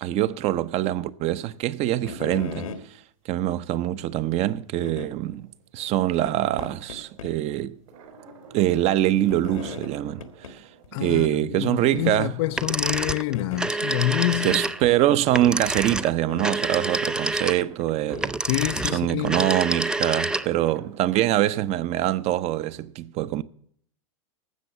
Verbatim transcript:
hay otro local de hamburguesas que este ya es diferente, que a mí me gusta mucho también, que mm, son las eh, eh, la Lelilolú se llaman, Ah, eh, que son ricas, esas pues son buenas. Sí, a mí que es- pero son caseritas, digamos, ¿no? O sea, es otro concepto, de, de sí, que sí, son sí. económicas, pero también a veces me, me dan antojo de ese tipo de comida.